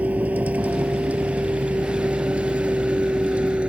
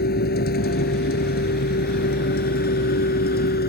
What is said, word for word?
(no speech)